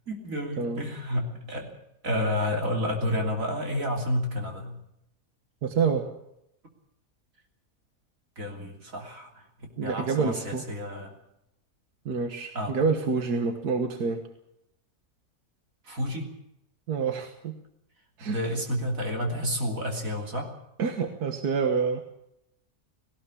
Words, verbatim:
جميل. تمام. آه، اقول لك دوري انا بقى، ايه هي عاصمة كندا؟ اوتاوا. جميل، صح. هي ج- عاصمة جبل فو سياسية. ماشي، جبل اه. فوجي مك- موجود فين؟ فوجي. اه. ده اسم كده تقريبا تحسه اسيوي، صح؟ آسيوي اه.